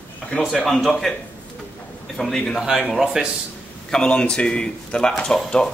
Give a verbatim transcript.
I can also undock it if I'm leaving the home or office, come along to the laptop dock